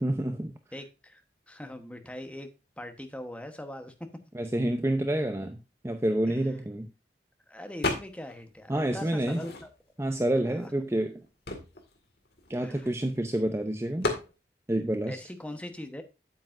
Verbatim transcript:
एक मिठाई एक पार्टी का वो है सवाल। वैसे हिंट विंट रहेगा ना, या फिर वो नहीं रखेंगे? अरे इसमें क्या हिंट यार, हाँ इतना इसमें सा नहीं। सरल सा। हाँ सरल है, हाँ। रुकिए। क्या था क्वेश्चन, फिर से बता दीजिएगा एक बार लास्ट। ऐसी कौन सी चीज है